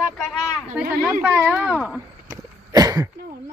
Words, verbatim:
ไปทางนั้นไปอ่ะ